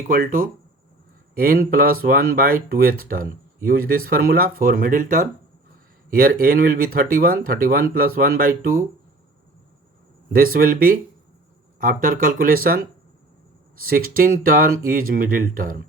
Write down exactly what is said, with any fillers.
equal to n plus one by twelfth term. Use this formula for middle term. Here n will be thirty-one, thirty-one plus one by two. This will be, after calculation, sixteen term is middle term.